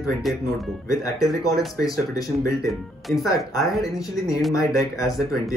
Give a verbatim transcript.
twentieth notebook with active recall and spaced repetition built in. In fact, I had initially named my deck as the twentieth